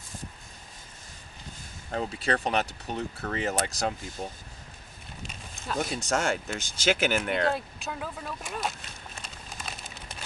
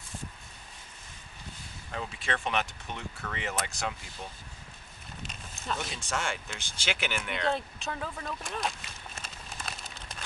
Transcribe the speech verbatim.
I will be careful not to pollute Korea like some people. Look inside. There's chicken in there. You gotta turn it over and open it up.